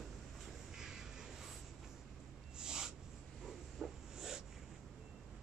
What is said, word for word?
(no speech)